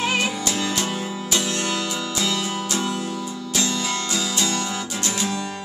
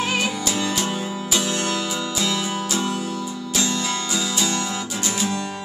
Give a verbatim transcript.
(no speech)